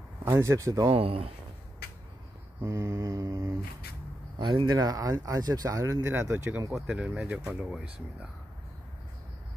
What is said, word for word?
안셉스도 음, 아른디나, 안, 안셉스 아른디나도 지금 꽃대를 맺어 가지고 있습니다.